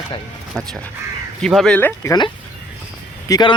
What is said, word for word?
আচ্ছা, কিভাবে এলে এখানে, কি কারণে?